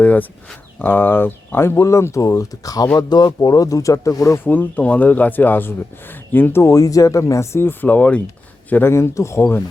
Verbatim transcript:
হয়ে গেছে। আর আমি বললাম তো খাবার দেওয়ার পরেও দু চারটে করে ফুল তোমাদের গাছে আসবে, কিন্তু ওই যে একটা ম্যাসিভ ফ্লাওয়ারিং সেটা কিন্তু হবে না।